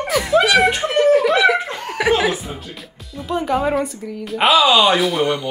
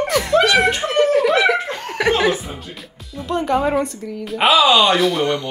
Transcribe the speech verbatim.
Vad är det? Vad fan? Nu på den kameran så grider. Ah, jo, jo, jo.